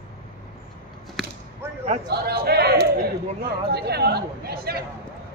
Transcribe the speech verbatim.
बोलना